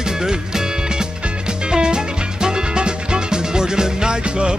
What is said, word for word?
today. Been working in nightclubs